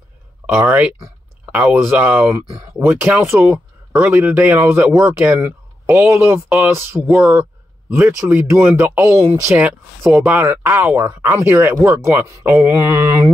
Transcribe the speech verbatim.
All right. I was um, with council early today and I was at work and all of us were literally doing the Om chant for about an hour. I'm here at work going, Om.